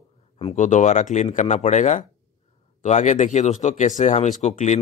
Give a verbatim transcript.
हमको दोबारा क्लीन करना पड़ेगा। तो आगे देखिए दोस्तों कैसे हम इसको क्लीन